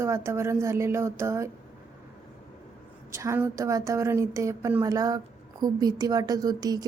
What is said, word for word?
वातावरण झालेलं होतं. छान होतं वातावरण इथे, पण मला खूप भीती वाटत होती की